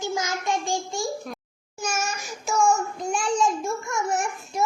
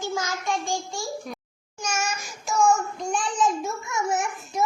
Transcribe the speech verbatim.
माता देती ना तो लड्डू खा